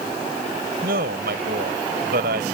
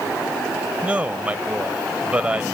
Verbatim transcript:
No, my boy, but I